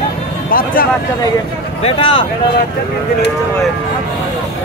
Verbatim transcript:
বাচ্চা বাচ্চা দেখেন বেটা বেটা বাচ্চা তিন দিন হয়েছে।